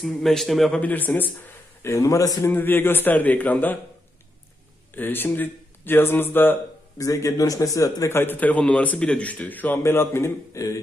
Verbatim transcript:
silme işlemi yapabilirsiniz. E, numara silindi diye gösterdi ekranda. E, şimdi cihazımızda bize geri dönüş mesajı attı ve kayıtlı telefon numarası bile düştü. Şu an ben adminim. E,